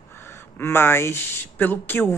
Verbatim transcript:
Mas, pelo que eu